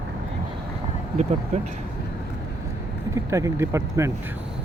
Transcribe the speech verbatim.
Department, এক একটা এক এক ডিপার্টমেন্ট।